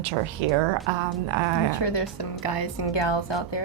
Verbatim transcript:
Here, um, uh, I'm sure there's some guys and gals out there